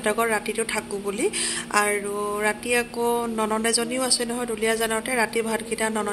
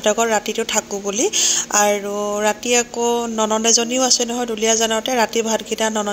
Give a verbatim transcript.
আগৰ ৰাতিটো থাকো বুলি আৰু ৰাতি আকৌ ননন এজনীও আছে নহয় দুলীয়া জানতে ৰাতি ভাতকিটা ননন